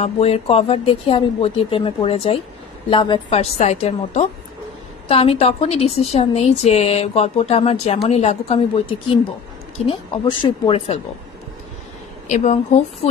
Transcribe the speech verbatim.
বইয়ের কভার দেখে আমি বইটির প্রেমে পড়ে যাই, লাভ এট ফার্স্ট সাইটের মতো। তো আমি তখনই ডিসিশন নেই যে গল্পটা আমার যেমনই লাগুক আমি বইটি কিনবো, কিনে অবশ্যই পড়ে ফেলবো এবং হোপফুলি